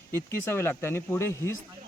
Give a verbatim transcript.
इतकी सवय लागते आणि पुढे हीच